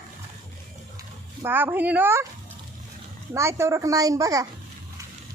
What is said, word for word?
भाऊ बहिणीनो नाही तर नाईन बघा